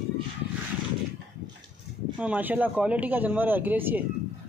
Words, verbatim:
हाँ माशाल्लाह क्वालिटी का जानवर है, अग्रेसिव है।